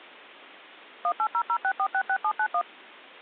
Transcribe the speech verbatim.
(no speech)